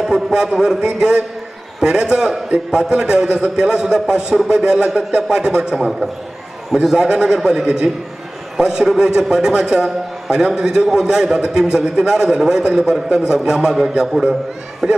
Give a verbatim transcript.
Footpath वरती जे पेण्याचं एक पातेलं ठेवायचं असतं त्याला सुद्धा पाचशे रुपये द्यायला लागतात त्या पाठीमागच्या मालकाला, म्हणजे जागा नगरपालिकेची पाचशे रुपयाच्या पाठीमागच्या. आणि आमचे तिचे कोणते आहेत आता टीम सगळी ते नाराज झाले, वाईट लागले परत त्यांना घ्या मागं घ्या पुढं, म्हणजे